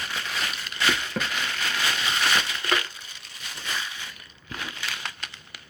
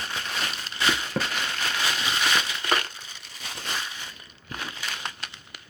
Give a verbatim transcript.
(no speech)